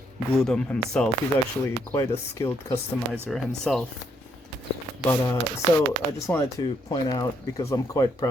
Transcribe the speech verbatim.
glue them himself. He's actually quite a skilled customizer himself. But uh, so I just wanted to point out, because I'm quite proud